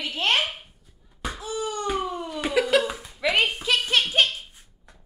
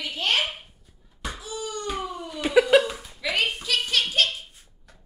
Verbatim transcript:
Begin. Ooh. Ready? Kick, kick, kick.